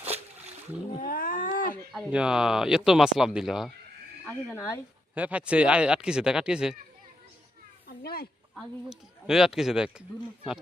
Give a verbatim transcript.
এত মাছ লাভ দিল হ্যাঁ ফাটছে আটকেছে দেখ আটকেছে আটকেছে দেখ